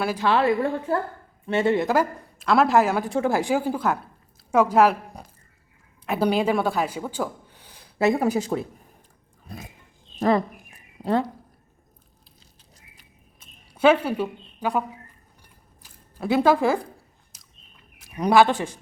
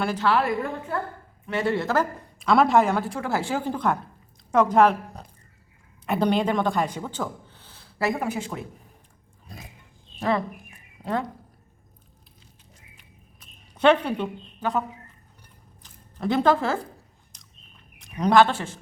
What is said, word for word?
মানে ঝাল এগুলো হচ্ছে মেয়েদের ইয়ে। তবে আমার ভাই, আমার যে ছোটো ভাই, সেও কিন্তু খায় টক ঝাল, একদম মেয়েদের মতো খায় সে, বুঝছো। যাই হোক আমি শেষ করি। হুম হুম শেষ কিন্তু দেখো, ডিমটাও শেষ, ভাতও শেষ।